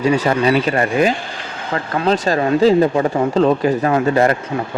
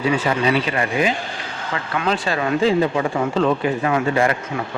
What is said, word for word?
Rajini sir நினைக்கிறாரு. But Kamal sir வந்து இந்த படத்தை வந்து லோகேஷ் தான் வந்து டைரக்ட் பண்ண